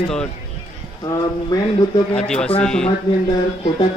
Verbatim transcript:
તો આદિવાસી